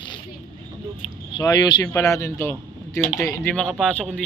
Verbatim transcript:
So ayusin pa natin to unti-unti. Hindi makapasok, hindi